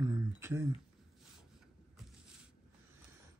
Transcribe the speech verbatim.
Okay.